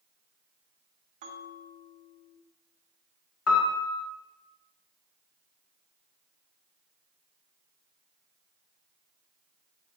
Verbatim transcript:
(no speech)